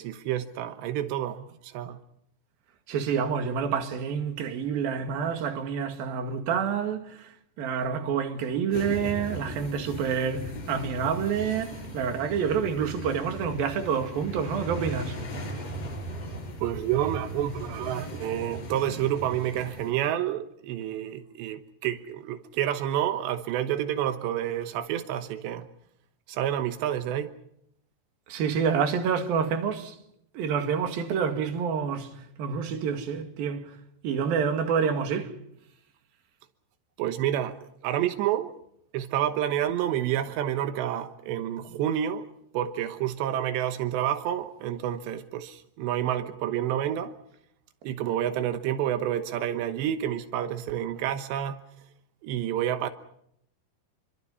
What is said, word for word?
y fiesta, hay de todo, o sea... Sí, sí, vamos, yo me lo pasé increíble, además, la comida está brutal, la barbacoa increíble, la gente súper amigable, la verdad que yo creo que incluso podríamos hacer un viaje todos juntos, ¿no? ¿Qué opinas? Pues yo me apunto, la verdad. Eh, todo ese grupo a mí me cae genial y, y que quieras o no, al final yo a ti te conozco de esa fiesta, así que salen amistades de ahí. Sí, sí, ahora siempre nos conocemos y nos vemos siempre en los mismos, los mismos sitios, sí, tío. ¿Y dónde, dónde podríamos ir? Pues mira, ahora mismo estaba planeando mi viaje a Menorca en junio, porque justo ahora me he quedado sin trabajo, entonces pues no hay mal que por bien no venga, y como voy a tener tiempo voy a aprovechar a irme allí, que mis padres estén en casa, y voy a